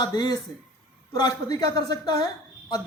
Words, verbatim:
आदेश है। तो राष्ट्रपति क्या कर सकता है?